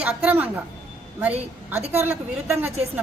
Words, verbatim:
అక్రమంగా మరి అధికారులకు విరుద్ధంగా చేసిన